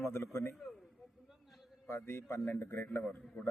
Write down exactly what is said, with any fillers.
మొదలుకొని పది పన్నెండు గ్రేడ్ల వరకు కూడా